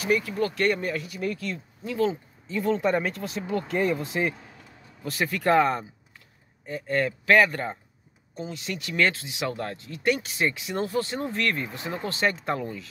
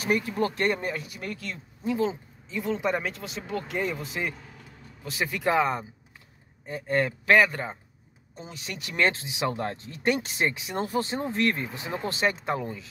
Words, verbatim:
meio que bloqueia, a gente meio que involuntariamente você bloqueia, você, você fica é, é, pedra com os sentimentos de saudade. E tem que ser, que senão você não vive, você não consegue estar longe.